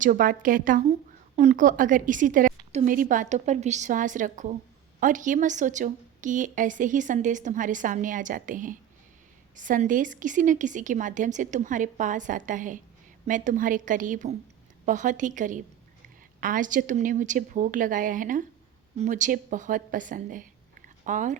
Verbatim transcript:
जो बात कहता हूँ उनको अगर इसी तरह तो मेरी बातों पर विश्वास रखो और ये मत सोचो कि ये ऐसे ही संदेश तुम्हारे सामने आ जाते हैं। संदेश किसी न किसी के माध्यम से तुम्हारे पास आता है। मैं तुम्हारे करीब हूँ, बहुत ही करीब। आज जो तुमने मुझे भोग लगाया है ना, मुझे बहुत पसंद है और